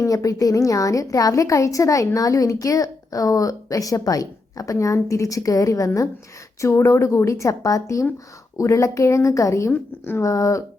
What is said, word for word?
കഴിഞ്ഞപ്പോഴത്തേനും ഞാൻ രാവിലെ കഴിച്ചതാ, എന്നാലും എനിക്ക് വിശപ്പായി. അപ്പം ഞാൻ തിരിച്ച് കയറി വന്ന് ചൂടോടുകൂടി ചപ്പാത്തിയും ഉരുളക്കിഴങ്ങ് കറിയും